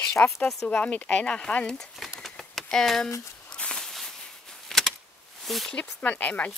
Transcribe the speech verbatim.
Ich schaffe das sogar mit einer Hand. Ähm, den klipst man einmal